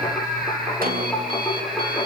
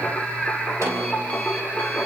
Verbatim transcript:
(no speech)